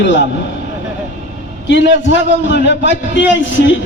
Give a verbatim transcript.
কিনে ছাগল দুইটা বাইতে আইছি।